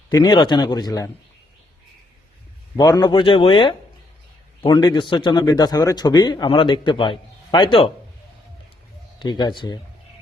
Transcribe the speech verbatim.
তিনি রচনা করেছিলেন। বর্ণপরিচয় বইয়ে পণ্ডিত ঈশ্বরচন্দ্র বিদ্যাসাগরের ছবি আমরা দেখতে পাই, তাই তো? ঠিক আছে।